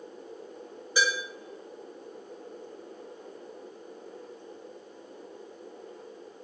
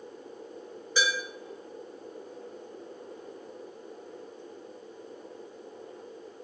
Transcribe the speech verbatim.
(no speech)